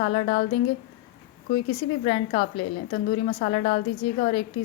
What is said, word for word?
मसाला डाल देंगे, कोई किसी भी ब्रांड का आप ले लें। तंदूरी मसाला डाल दीजिएगा और एक टी